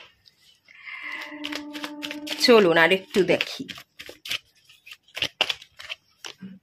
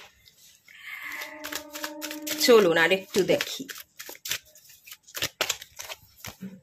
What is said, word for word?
চলুন আর একটু দেখি।